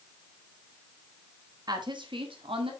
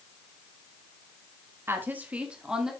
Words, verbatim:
At his feet, on the